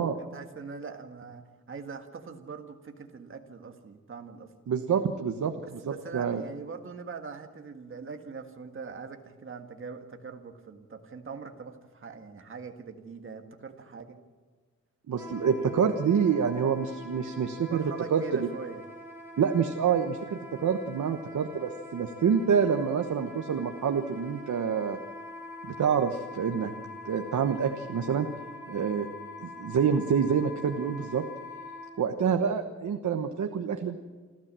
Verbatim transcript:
بتحس ان انا لا انا عايز احتفظ برضو بفكره الاكل الاصلي، الطعم الاصلي. بالظبط بالظبط بس بس بالظبط انا يعني. يعني برضو نبعد عن حته ال- الاكل نفسه. وانت عايزك تحكي لي عن تجارب تجاربك في الطبخ. انت عمرك طبخت في حاجه يعني حاجه كده جديده، ابتكرت حاجه بص، ابتكرت دي يعني هو مش مش مش فكره مرحله ابتكرت كبيره ب- شويه؟ لا مش اه مش فكره افتكرت بمعنى افتكرت، بس بس انت لما مثلا بتوصل لمرحله ان انت بتعرف انك ت- تعمل اكل مثلا، آه، زي ما زي زي ما الكتاب بيقول بالظبط. وقتها بقى انت لما بتاكل الاكل